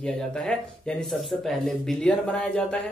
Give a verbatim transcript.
किया जाता है, यानी सबसे पहले बिलियन बनाया जाता है।